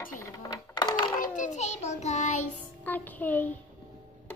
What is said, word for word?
table. Look at the table, guys. Okay.